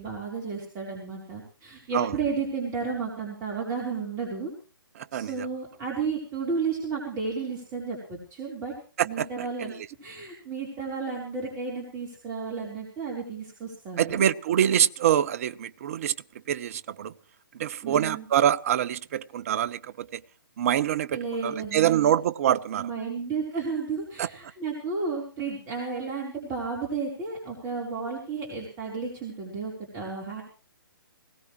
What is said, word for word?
బాగా చేస్తాడనమాట. అవును. ఎప్పుడేది తింటారో మాకంత అవగాహన ఉండదు. సో, నిజం. అది టు డూ లిస్ట్ మాకు డైలీ లిస్ట్ అని చెప్పొచ్చు. బట్ మిగతా వాళ్ళ డైలీ లిస్ట్. మిగతా వాళ్ళందరికైనా తీసుకురావాలన్నట్టు అవి అయితే తీసుకొస్తారు. మీరు టు డూ లిస్ట్ అది me to do list prepare చేసేటప్పుడు అంటే ఫోన్ హ్మ్. యాప్ ద్వారా అలా లిస్ట్ పెట్టుకుంటారా? లేకపోతే మైండ్‌లోనే పెట్టుకుంటారా? లేకపోతే లేదండి. ఏదైనా నోట్‌బుక్ వాడుతున్నారా? మైండ్ కాదు. నాకు ఫ్రిడ్ ఆహ్, ఎలా అంటే బాబుదైతే ఒక వాల్‌కి తగిలించుంటుంది. ఒకటి ఆహ్, హ్యా